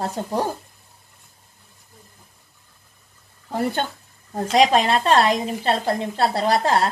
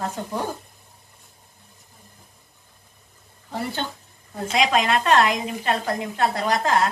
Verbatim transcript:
పసుపు కొంచెం సేపు అయినాక ఐదు నిమిషాలు పది నిమిషాల తర్వాత